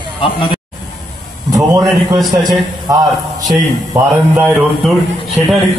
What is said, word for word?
আপনাদের ভ্রমণের রিকোয়েস্ট আছে, আর সেই বারান্দায় রোদ্দুর সেটা